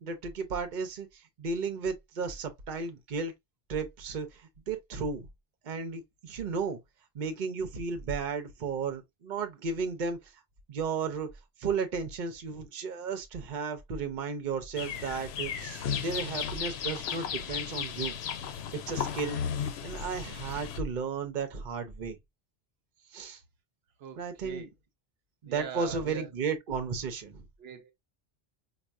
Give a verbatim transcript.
The tricky part is dealing with the subtle guilt trips they throw, and you know, making you feel bad for not giving them your full attentions. You just have to remind yourself that their happiness does not depend on you. It's a skill, and I had to learn that hard way. And I think Okay. that was Yeah, a very yeah. great conversation. Great.